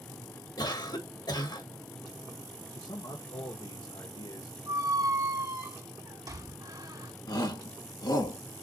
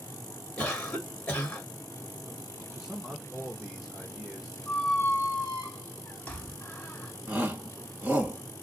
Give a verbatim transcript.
sum up all of these ideas.